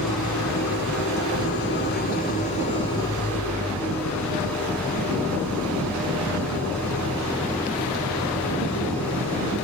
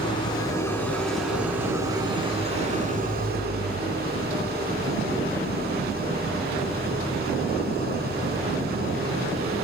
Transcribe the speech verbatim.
(no speech)